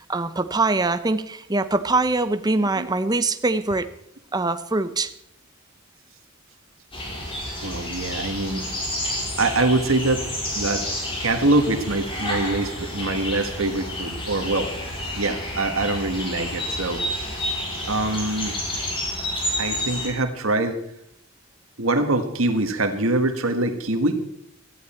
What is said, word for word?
Uh, papaya. I think yeah, papaya would be my my least favorite uh, fruit. Well, yeah, I mean, I, I would say that that cantaloupe is my my least my less favorite food. Or well, yeah, I, I don't really like it. So um, I think I have tried. What about kiwis? Have you ever tried like kiwi?